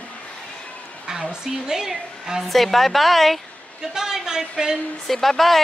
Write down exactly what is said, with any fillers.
I will see you later. Say bye-bye. Goodbye, my friends. Say bye-bye.